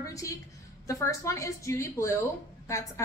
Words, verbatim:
Boutique. The first one is Judy Blue. That's